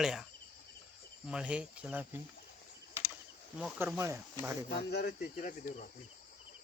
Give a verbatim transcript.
मळ्या मळे चिलापी मोकर मळ्या भारी चिलापी देऊ आपण